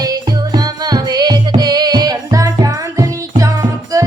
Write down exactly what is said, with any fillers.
ਜੁਲਮ ਵੇਖਦੇ, ਕੰਧਾਂ ਚਾਂਦਨੀ ਚੌਂਕ